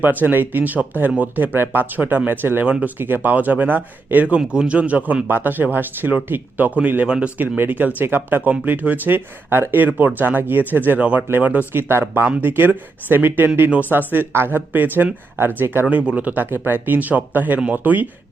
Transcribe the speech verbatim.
পাচ্ছেন এই তিন সপ্তাহের মধ্যে প্রায় পাঁচ ছয়টা ম্যাচে লেভানডস্কিকে পাওয়া যাবে না, এরকম গুঞ্জন যখন বাতাসে ভাসছিল ঠিক তখনই লেভানডস্কির মেডিকেল চেক আপটা কমপ্লিট হয়েছে। আর এরপর জানা গিয়েছে যে রবার্ট লেভানডস্কি তার বাম দিকের সেমিটেন্ডিনোসাসে আঘাত পেয়েছেন, আর যে কারণেই মূলত তাকে প্রায় তিন সপ্তাহের মতোই